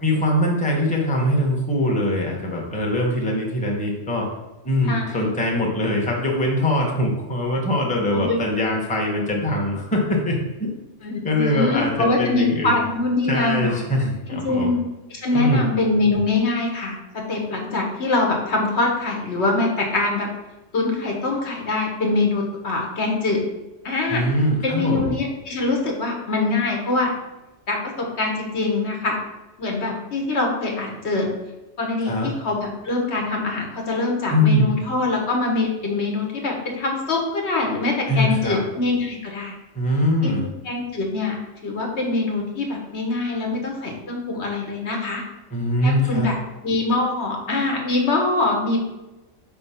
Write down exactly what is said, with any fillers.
มีความมั่นใจที่จะทำให้ทั้งคู่เลย อาจจะแบบ เออ เริ่มทีละนิด ๆ ก็ อืม ค่ะ สนใจหมดเลยครับ ยกเว้นทอด ผมกลัวว่าทอดอะเดี๋ยวแบบสัญญาณไฟมันจะดัง อืก็เลยแบบม เพรอาจจะาะว่าจะมเป็นอีย่างควันนู่นนีอื่ นั่น ใช่ ๆ ครับจริง ผม ๆ ดิฉันแนะนำเป็นเมนูง่าย ๆ ค่ะ สเต็ปหลังจากที่เราแบบทำทอดไข่ หรือว่าแม้แต่การแบบตุ๋นไข่ ต้มไข่ได้ เป็นเมนู ต อ่า แกงจืด อา อืม เปค็นเมนูรับผม เนี้ยดิฉันรู้สึกว่ามันง่าย เพราะว่าจากประสบการณ์จริง ๆ น่ะค่ะ เหมือนแบบที่ ที่เราเคยอ่านเจอ กรณคีที่รับ เขาแบบเริ่มการทำอาหาร เขาจะเริ่มจาอกเมนูืม ทอด แล้วก็มาเม เป็นเมนูที่แบบเป็นทำซุปก็ได้ หรือแม้แต่อา แกงจครืัดบ ง่าย ๆ ก็ได้ อืจริง ม ๆ แกงจืดเนี่ยถือว่าเป็นเมนูที่แบบง่าย ๆ แล้วไม่ต้องใส่เครื่องปรุงอะไรเลยนะคะ อืแคม ่คคุรับ ณแบบมีหม้อ อา มีหม้อ มี